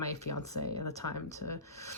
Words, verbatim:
my fiance at the time to